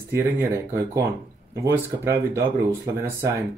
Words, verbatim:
investiranje, rekao je Kohn. Vojska pravi dobre uslove na sajmu.